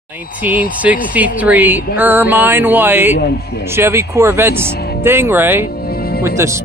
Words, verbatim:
nineteen sixty-three Ermine White Chevy Corvette Stingray with the